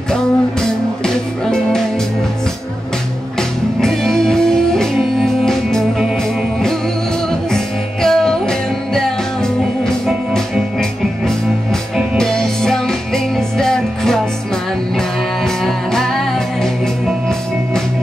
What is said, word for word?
Going in different ways. Going down. There's some things that cross my mind.